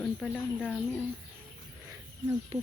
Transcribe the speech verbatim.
Doon pala ang dami oh. Nagpo